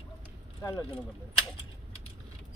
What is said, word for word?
ચાલો ચલો ગમે